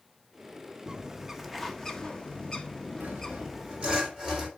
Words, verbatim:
(no speech)